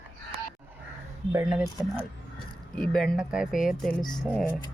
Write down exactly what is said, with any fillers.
బెండ విత్తనాలు. ఈ బెండకాయ పేరు తెలిస్తే